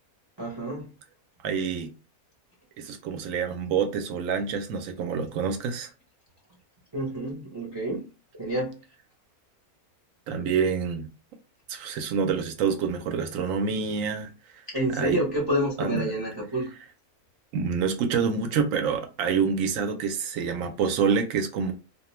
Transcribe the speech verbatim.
Ajá. Hay estos, como se le llaman, botes o lanchas, no sé cómo lo conozcas. Ujú, ok. Genial. También pues, es uno de los estados con mejor gastronomía. ¿En serio? Hay, ¿Qué podemos comer allá anda, en Acapulco? no he escuchado mucho, pero hay un guisado que se llama pozole, que es como